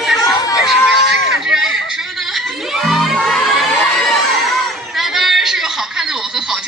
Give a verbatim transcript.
为什么要来看这场演出呢？那当然是有好看的我和好听。